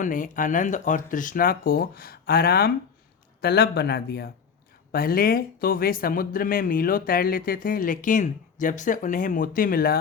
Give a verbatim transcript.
ने आनंद और तृष्णा को आराम तलब बना दिया। पहले तो वे समुद्र में मीलों तैर लेते थे, लेकिन जब से उन्हें मोती मिला